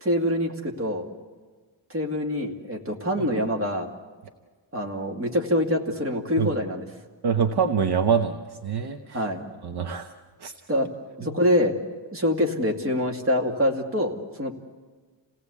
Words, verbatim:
テーブルに着くとテーブルに、えっと、パンの山があのめちゃくちゃ置いてあって、それも食い放題なんです。パンの山なんですね。はい。あなだそこでショーケースで注文したおかずとその